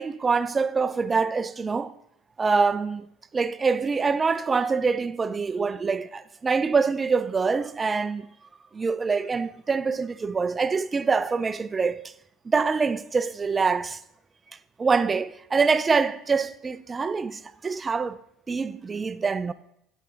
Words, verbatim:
concept of that is to know, um, like every I'm not concentrating for the one, like ninety percentage of girls and you like and ten percentage of boys. I just give the affirmation today, darlings, just relax one day, and the next day I'll just be, darlings, just have a deep breathe and know.